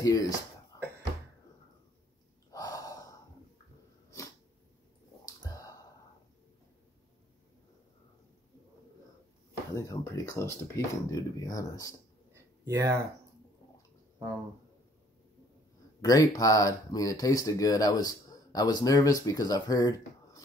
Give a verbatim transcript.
Tears. I think I'm pretty close to peaking, dude, to be honest. Yeah. Um. Great pod. I mean, it tasted good. I was I was nervous because I've heard